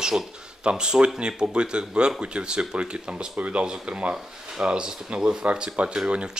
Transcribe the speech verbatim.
що там сотні побитих беркутівців, про які там розповідав, зокрема, заступник голови фракції партії регіонів